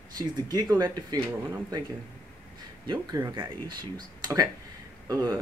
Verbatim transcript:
She's the giggle at the funeral. And I'm thinking, your girl got issues. Okay. Uh,